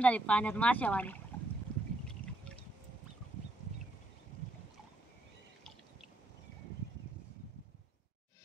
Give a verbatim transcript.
झाली पाण्यात माशावाने.